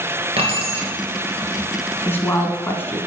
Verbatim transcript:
This wild question.